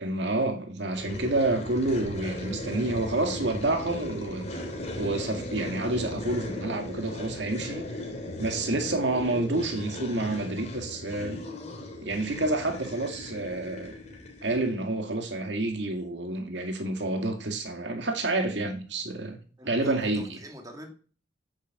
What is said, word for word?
إن اه فعشان كده كله يعني مستنيه، هو خلاص ودعهم و- وسف يعني قعدوا يسقفوا له في الملعب وكده وخلاص هيمشي. بس لسه ما ما مضوش المفروض مع مدريد، بس آه، يعني في كذا حد خلاص آه، قال ان هو خلاص هيجي، ويعني في المفاوضات لسه ما حدش عارف يعني، بس آه، انت غالبا انت هيجي. متخيل مدرب